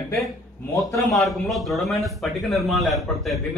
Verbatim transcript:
అంటే మూత్ర మార్గంలో దృఢమైన స్ఫటిక నిర్మాణాలు ఏర్పడతాయి.